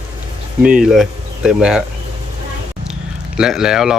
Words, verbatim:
นี่เลยเต็มเลยฮะและแล้วเรา